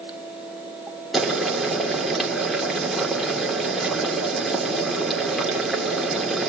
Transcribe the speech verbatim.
(no speech)